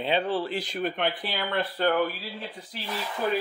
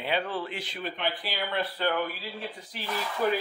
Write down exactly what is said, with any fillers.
I had a little issue with my camera, so you didn't get to see me put it